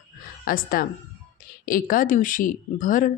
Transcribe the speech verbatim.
असता. एका दिवशी भर